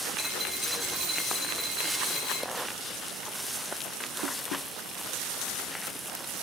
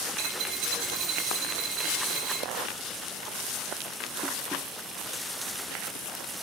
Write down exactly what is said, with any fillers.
(no speech)